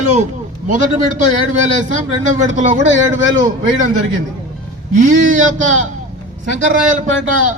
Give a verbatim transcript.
మొదటి విడత ఏడు వేలు వేసాం, రెండవ విడతలో కూడా ఏడు వేలు వేయడం జరిగింది. ఈ యొక్క శంకర్రాయలపేట